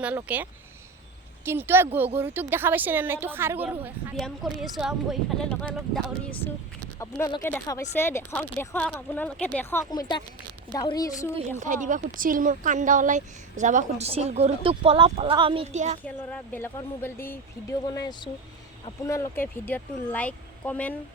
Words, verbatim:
আপোনালোকে কিন্তু গৰুটোক দেখা পাইছে নে নাই? তো খাৰ গৰু হয়। ব্যায়াম কৰি আছোঁ আৰু মই ইফালে লগাই অলপ দাউৰি আছোঁ। আপোনালোকে দেখা পাইছে? দেখক দেখক আপোনালোকে দেখক। মই এতিয়া দাউৰি আছোঁ। হিংসাই দিব খুজিছিল, মোৰ কান্দা ওলাই যাব খুজিছিল। গৰুটোক পলাও পলাও আমি এতিয়া ল'ৰা বেলেগৰ মোবাইল দি ভিডিঅ' বনাই আছোঁ। আপোনালোকে ভিডিঅ'টো লাইক কমেণ্ট